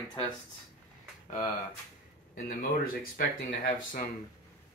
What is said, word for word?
tests, uh, and the motor's expecting to have some